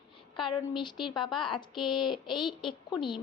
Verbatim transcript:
কারণ মিষ্টির বাবা আজকে এই এক্ষুনি